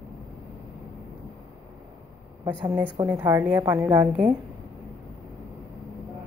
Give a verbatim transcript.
बस हमने इसको निथार लिया पानी डाल के।